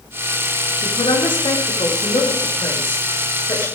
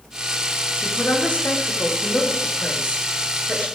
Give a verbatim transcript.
He put on the spectacles to look at the prince, but